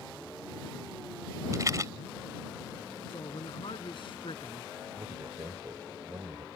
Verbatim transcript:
So when the car is stricken,